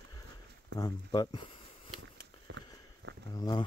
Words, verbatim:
Um, but I don't know.